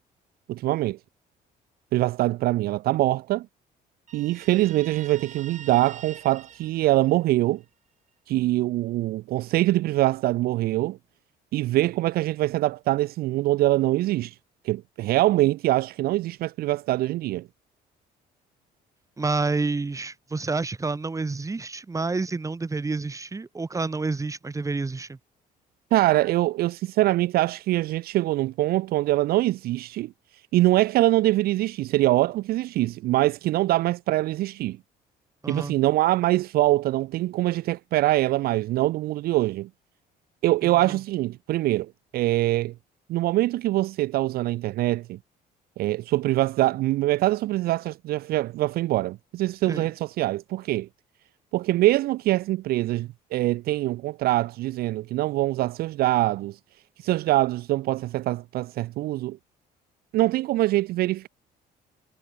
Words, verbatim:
ultimamente. Privacidade, pra mim, ela tá morta. E infelizmente a gente vai ter que lidar com o fato que ela morreu, que o conceito de privacidade morreu, e ver como é que a gente vai se adaptar nesse mundo onde ela não existe. Porque realmente acho que não existe mais privacidade hoje em dia. Mas você acha que ela não existe mais e não deveria existir? Ou que ela não existe, mas deveria existir? Cara, eu, eu sinceramente acho que a gente chegou num ponto onde ela não existe. E não é que ela não deveria existir, seria ótimo que existisse, mas que não dá mais pra ela existir. Tipo Aham. assim, não há mais volta, não tem como a gente recuperar ela mais, não no mundo de hoje. Eu, eu acho o Uhum. seguinte, primeiro, é, no momento que você está usando a internet, é, sua privacidade, metade da sua privacidade já, já, já foi embora. Não sei se você usa Sim. redes sociais. Por quê? Porque mesmo que essas empresas é, tenham contratos dizendo que não vão usar seus dados, que seus dados não podem ser acessados para certo uso, não tem como a gente verificar